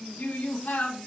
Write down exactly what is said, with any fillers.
You you have